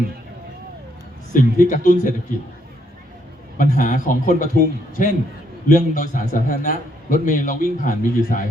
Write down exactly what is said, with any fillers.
สิ่งที่กระตุ้นเศรษฐกิจปัญหาของคนปทุมเช่นเรื่องโดยสารสาธารณะรถเมล์เราวิ่งผ่านมีกี่สาย